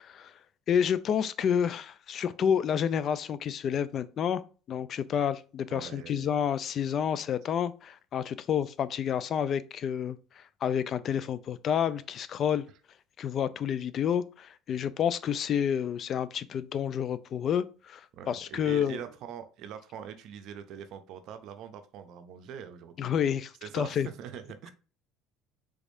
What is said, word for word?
Et je pense que surtout la génération qui se lève maintenant, donc je parle des personnes qui Ouais. ont six ans, sept ans, alors tu trouves un petit garçon avec, euh, avec un téléphone portable qui scrolle, qui voit toutes les vidéos. Et je pense que c'est euh, c'est un petit peu dangereux pour eux Ouais, parce il, il- que, il apprend, il apprend à utiliser le téléphone portable avant d'apprendre à manger aujourd'hui. oui, C'est tout à ça? fait.